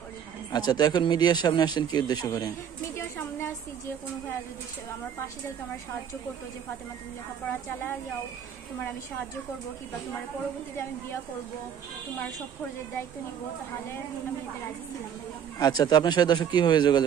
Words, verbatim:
আচ্ছা, তো এখন মিডিয়ার সামনে আসছেন কি উদ্দেশ্য করে? মিডিয়ার সামনে আসছি যে কোনো ভাইয়া যদি আমার পাশে থেকে আমার সাহায্য করতো, যে ফাতেমা তুমি লেখাপড়া চালায় যাও, তোমার আমি সাহায্য করবো, কিংবা তোমার পরবর্তীতে আমি বিয়া করবো, তোমার সব খরচের দায়িত্ব নিব, তাহলে আমি এতে রাজি ছিলাম। আচ্ছা, তো আপনার সাথে দর্শক কিভাবে যোগাযোগ